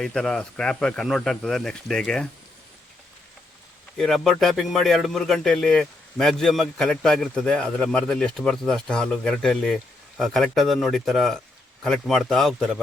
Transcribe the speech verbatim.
ಈ ಥರ scrap convert ಆಗ್ತದೆ ನೆಕ್ಸ್ಟ್ ಡೇಗೆ. ಈ ರಬ್ಬರ್ ಟ್ಯಾಪಿಂಗ್ ಮಾಡಿ ಎರಡು ಮೂರು ಗಂಟೆಯಲ್ಲಿ ಮ್ಯಾಕ್ಸಿಮಮ್ ಆಗಿ ಕಲೆಕ್ಟ್ ಆಗಿರ್ತದೆ. ಅದರ ಮರದಲ್ಲಿ ಎಷ್ಟು ಬರ್ತದೆ ಅಷ್ಟು ಹಾಲು ಗೆರಟೆಯಲ್ಲಿ ಕಲೆಕ್ಟ್ ಅದನ್ನು ನೋಡಿ ಈ ಥರ ಕಲೆಕ್ಟ್ ಮಾಡ್ತಾ ಹೋಗ್ತಾರೆ.